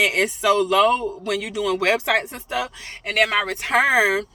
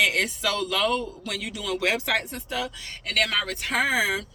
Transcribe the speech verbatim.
is so low when you're doing websites and stuff, and then my return